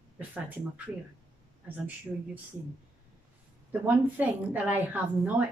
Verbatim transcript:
the Fatima prayer, as I'm sure you've seen. The one thing that I have not